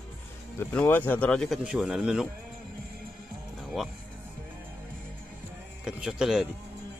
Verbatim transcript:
البنوات هاد الراديو كتمشيو هنا المنو، ها هو كتمشي حتى لهادي.